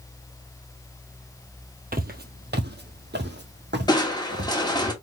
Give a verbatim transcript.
(no speech)